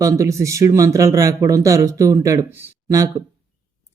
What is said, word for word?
పంతులు శిష్యుడు మంత్రాలు రాకపోవడంతో అరుస్తూ ఉంటాడు. నాకు